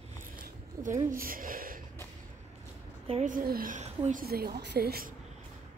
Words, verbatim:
There's there's a way to the office.